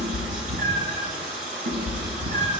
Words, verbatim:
(no speech)